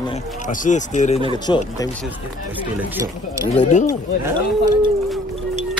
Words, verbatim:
Man, I should steal that nigga truck. You think we should steal, steal that truck? We gonna do it.